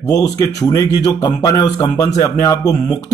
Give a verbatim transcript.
वो उसके छूने की जो कंपन है उस कंपन से अपने आप को मुक्ति